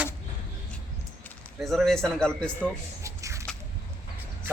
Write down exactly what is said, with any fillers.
reservation కల్పిస్తూ